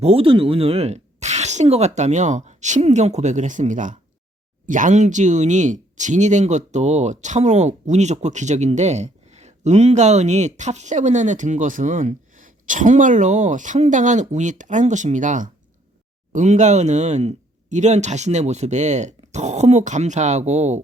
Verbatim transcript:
모든 운을 다 쓴 것 같다며 심경 고백을 했습니다. 양지은이 진이 된 것도 참으로 운이 좋고 기적인데 은가은이 탑 세븐 안에 든 것은 정말로 상당한 운이 따른 것입니다. 은가은은 이런 자신의 모습에 너무 감사하고